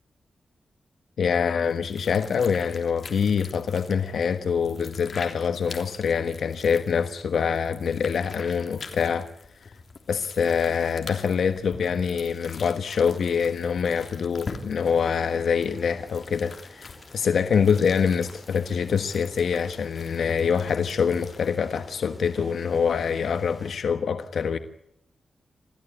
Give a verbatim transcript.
يعني مش إشاعات أوي، يعني هو في فترات من حياته بالذات بعد غزو مصر يعني كان شايف نفسه بقى ابن الإله آمون وبتاع. بس آه، ده خلاه يطلب يعني من بعض الشعوبي إن هم يعبدوه إن هو زي إله أو كده. بس ده كان جزء يعني من استراتيجيته السياسية عشان يوحد الشعوب المختلفة تحت سلطته وإن هو يقرب للشعوب أكتر.